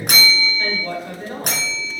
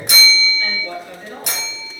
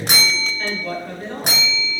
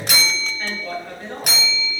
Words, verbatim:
And what of it all?